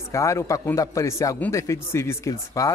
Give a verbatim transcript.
Cara, ou para quando aparecer algum defeito de serviço que eles fazem,